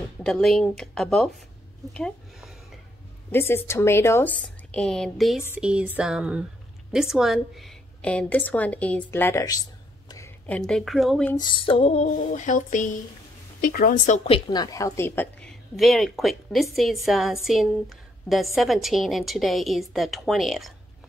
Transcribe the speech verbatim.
the link above. Okay, this is tomatoes, and this is um this one, and this one is lettuce, and they're growing so healthy. They grown so quick, not healthy, but very quick. This is uh since the seventeenth, and today is the twentieth.